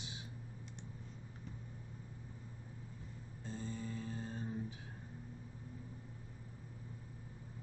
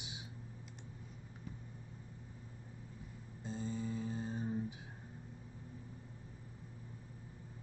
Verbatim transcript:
And